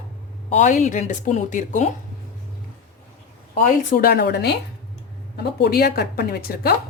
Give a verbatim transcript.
Oil ரெண்டு spoon ஊற்றிருக்கோம். Oil சூடான உடனே நம்ம பொடியாக கட் பண்ணி வச்சுருக்க